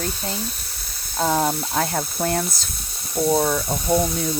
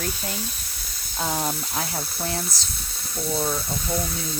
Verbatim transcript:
everything. Um, I have plans for a whole new